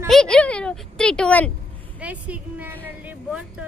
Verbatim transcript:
three, two, one. Guys, ಈಗ ನಾನು ಅಲ್ಲಿ ಬೋರ್ಡ್